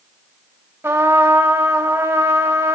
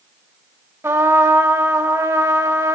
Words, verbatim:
(no speech)